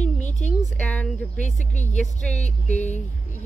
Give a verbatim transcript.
meetings, and basically yesterday they